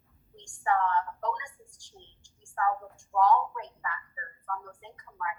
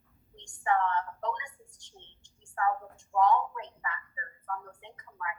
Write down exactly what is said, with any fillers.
We saw bonuses change. We saw withdrawal rate factors on those income riders